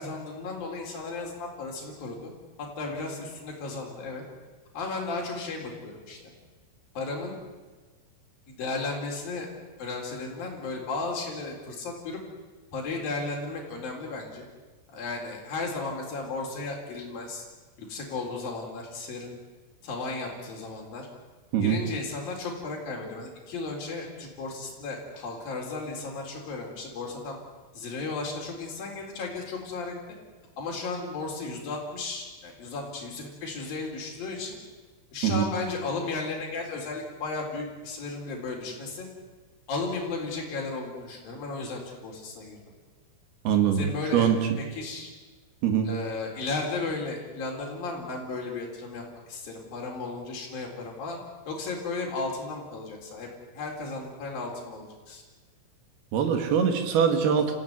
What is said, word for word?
kazandığından dolayı insanlar en azından parasını korudu. Hatta biraz üstünde kazandı, evet. Ama ben daha çok şey bakıyorum işte. Paramın değerlenmesini önemsediğinden böyle bazı şeylere fırsat görüp parayı değerlendirmek önemli bence. Yani her zaman mesela borsaya girilmez. Yüksek olduğu zamanlar, hissenin tavan yaptığı zamanlar. Girince insanlar çok para kaybediyor. Mesela iki yıl önce Türk borsasında halka arzlarla insanlar çok öğrenmişti. Borsadan zirveye ulaştı, çok insan geldi, herkes çok zarar etti. Ama şu an borsa yüzde altmış, yani yüzde altmış, yüzde kırk beş, yüzde elli düştüğü için şu an bence alım yerlerine geldi. Özellikle bayağı büyük hisselerin de böyle düşmesi alım yapılabilecek yerler olduğunu düşünüyorum. Ben o yüzden Türk borsasına girdim. Anladım. Senin böyle şu an... peki Hı hı. Ee, ileride böyle planların var mı? Ben böyle bir yatırım yapmak isterim, param olunca şuna yaparım falan. Yoksa hep böyle altından mı kalacaksın? Hep her kazandığın parayla altın mı olacaksın? Valla şu an için sadece altın